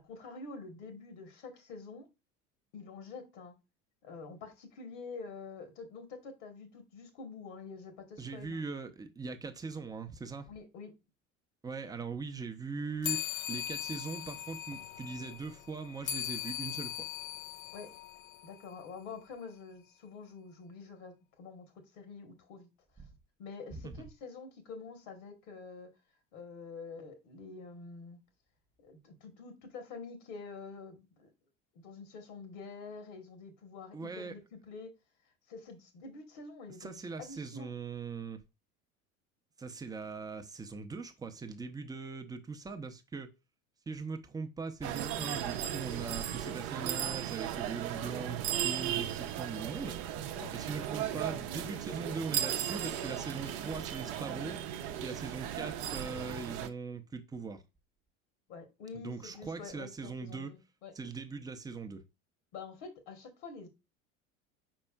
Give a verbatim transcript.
A contrario, le début de chaque saison, il en jette, hein. Heu, en particulier, heu, toi donc toi toi, tu as vu tout jusqu'au bout, hein, et je vais pas te J'ai spoil, vu, hein. heu, il y a quatre saisons, hein, c'est ça? Oui, oui. Ouais, alors oui, j'ai vu les quatre saisons. Par contre, tu disais deux fois, moi je les ai vues une seule fois. Ouais, d'accord. Ouais, bon après moi je souvent j'ou j'oublie, je regarde probablement trop de séries ou trop vite. Mais c'est quelle saison qui commence avec, heu heu, les, hem, t tout tout toute la famille qui est, heu, dans une situation de guerre et ils ont des pouvoirs hyper Ouais. décuplés? C'est c'est ce début de saison, il Ça, était c'est la hallucinant. saison ça, c'est la saison deux, je crois. C'est le début de de tout ça parce que si je me trompe pas, saison un, du coup, on a tous ces personnages avec les violons blancs qui courent qui prennent du monde. Et si je me trompe pas, début de saison deux, on est là-dessus parce que la saison trois, c'est les Sparrows et la saison quatre, heu, ils ont plus de pouvoir. Ouais, oui, Donc c'est je juste, crois que ouais, c'est la ouais, tu as saison raison, deux, oui. Ouais. c'est le début de la saison deux. Bah, en fait, à chaque fois les